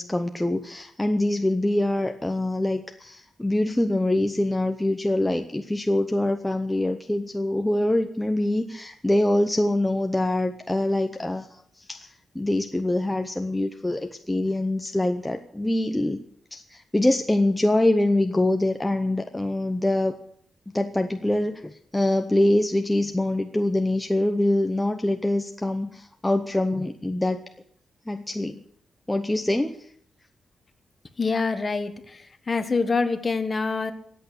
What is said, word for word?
come true, and these will be our uh, like beautiful memories in our future. Like if we show to our family or kids or whoever it may be, they also know that uh, like uh, these people had some beautiful experience like that. We we just enjoy when we go there, and uh, the that particular uh, place which is bounded to the nature will not let us come out from that actually. What you say? Yeah, right. As you told, we can uh,